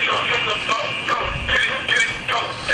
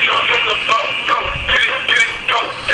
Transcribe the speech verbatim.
Go, go, go, go, go.